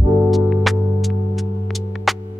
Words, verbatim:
(no speech)